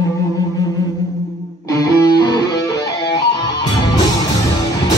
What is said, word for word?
(no speech)